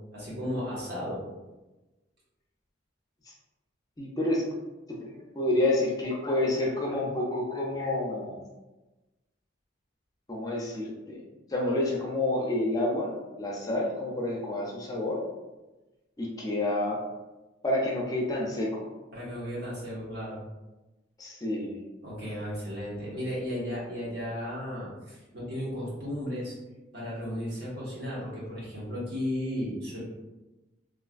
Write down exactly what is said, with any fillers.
así como asado. Sí, pero es, se podría decir que puede ser como un poco como, ¿cómo decirte? O sea, uno le echa como el agua, la sal, como para que coja su sabor y queda, para que no quede tan seco. Para que no quede tan seco, claro. Sí. Ok, no, excelente. Mire, y allá, y allá no tienen costumbres para reunirse a cocinar, porque por ejemplo aquí